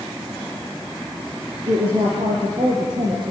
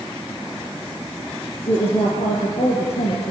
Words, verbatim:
It was like right before the Senate.